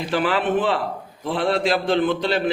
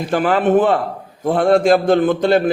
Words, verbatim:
तमाम हुआ तो हज़रत अब्दुल मुत्तलिब